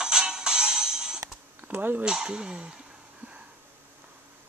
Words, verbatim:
Why are you always doing this?